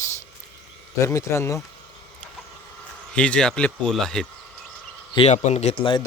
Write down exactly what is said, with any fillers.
तर मित्रांनो, ही जे आपले पोल आहेत हे आपण घेतला आहे